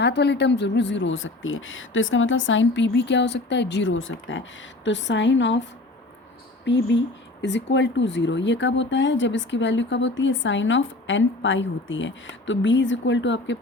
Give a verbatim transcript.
साथ वाली टर्म जरूर जीरो हो सकती है, तो इसका मतलब साइन पी बी क्या हो सकता है, जीरो हो सकता है। तो sign of P B is equal to zero, ये कब होता है, जब इसकी वैल्यू कब होती है, साइन ऑफ एन पाई होती है। तो बी इज इक्वल टू आपके